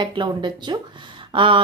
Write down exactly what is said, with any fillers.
ఇట్లా ఉండొచ్చు.